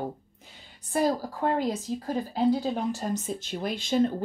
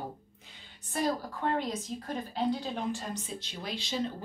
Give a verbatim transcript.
So Aquarius, you could have ended a long-term situation